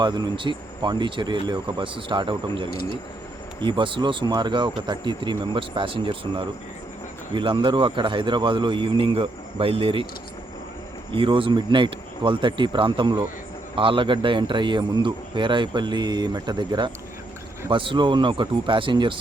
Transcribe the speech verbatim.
హైదరాబాద్ నుంచి పాండిచ్చేరి వెళ్ళే ఒక బస్సు స్టార్ట్ అవటం జరిగింది. ఈ బస్సులో సుమారుగా ఒక థర్టీ త్రీ మెంబర్స్ ప్యాసింజర్స్ ఉన్నారు. వీళ్ళందరూ అక్కడ హైదరాబాద్లో ఈవినింగ్ బయలుదేరి ఈరోజు మిడ్ నైట్ ట్వెల్వ్ థర్టీ ప్రాంతంలో ఆళ్ళగడ్డ ఎంటర్ అయ్యే ముందు పేరాయిపల్లి మెట్ట దగ్గర బస్సులో ఉన్న ఒక టూ ప్యాసింజర్స్